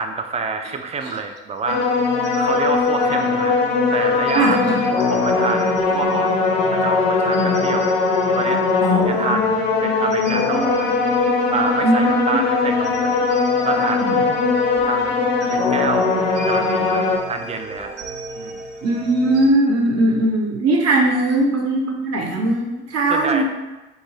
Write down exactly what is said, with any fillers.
ทานกาแฟเข้มๆเลยแบบว่าเขาเรียกว่าคั่วเข้มนะแต่ระยะผมไปทานคั่วอ่อนมันจะรสชาติเปรี้ยวตอนนี้ผมจะทานเป็นอเมริกาโน่ไม่ใส่น้ำตาลไม่ใส่นมก็ทานทานเป็นแก้วกำลังดีทานเย็นเลยครับอืมอืมอืมอืมนี่ทานมื้อมื้อมื้อไหนคะมื้อเช้าส่วนใหญ่